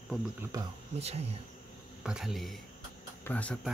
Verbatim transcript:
ปลาบึกหรือเปล่าไม่ใช่ปลาทะเลปลาสตา